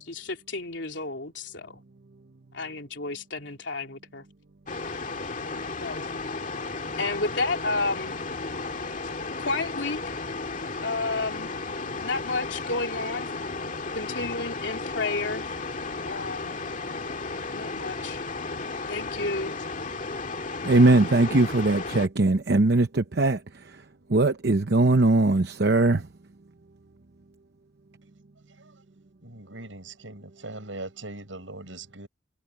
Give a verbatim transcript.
She's fifteen years old, so I enjoy spending time with her. Um, and with that, um, quiet week. Um, not much going on. Continuing in prayer. Um, not much. Thank you. Amen. Thank you for that check-in. And Minister Pat, what is going on, sir? Greetings, Kingdom family. I tell you, the Lord is good.